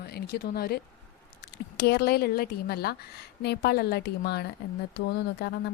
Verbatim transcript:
എനിക്ക് തോന്നുന്ന ഒരു കേരളയിലുള്ള ടീമല്ല, നേപ്പാളിലുള്ള ടീമാണ് എന്ന് തോന്നുന്നു. കാരണം